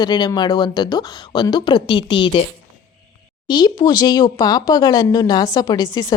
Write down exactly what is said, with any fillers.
ಆಚರಣೆ ಮಾಡುವಂಥದ್ದು ಒಂದು ಪ್ರತೀತಿ ಇದೆ. ಈ ಪೂಜೆಯು ಪಾಪಗಳನ್ನು ನಾಶಪಡಿಸಿ